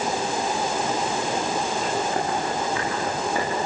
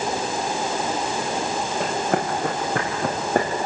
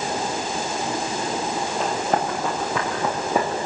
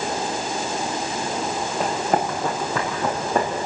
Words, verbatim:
(no speech)